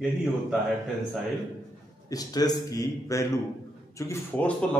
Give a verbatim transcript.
यही होता है टेंसाइल स्ट्रेस की वैल्यू, क्योंकि फोर्स तो